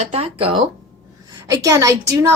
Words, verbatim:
let that go. Again, I do not